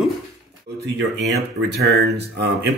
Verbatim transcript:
Go to your amp returns um,